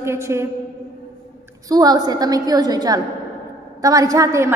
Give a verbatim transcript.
શકે છે? શું આવશે તમે કયો છો? ચાલો તમારી જાતે